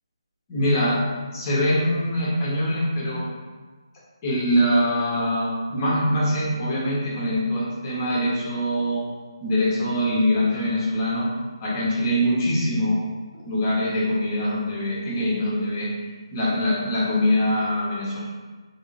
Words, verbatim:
Mira, se ven españoles, pero el, ah, más, más en- obviamente con el, todo este tema del éxodo, del éxodo del inmigrante venezolano, acá en Chile hay muchísimos lugares de comidas donde ves, pequeños, donde ves la, la, la comida venezolana.